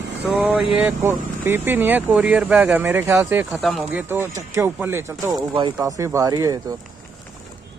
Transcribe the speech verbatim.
तो ये पीपी नहीं है, कोरियर बैग है मेरे ख्याल से, खत्म हो गई। तो चक्के ऊपर ले चलते हो भाई, काफी भारी है तो।